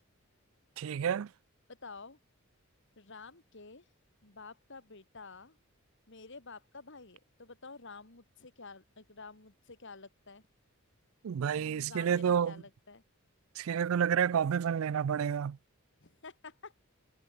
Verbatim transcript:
ठीक है। बताओ। राम के बाप का बेटा मेरे बाप का भाई है, तो बताओ राम मुझसे क्या राम मुझसे क्या लगता है? भाई इसके राम लिए मेरे तो, से क्या लगता है? इसके लिए तो लग रहा है कॉपी पेन लेना पड़ेगा।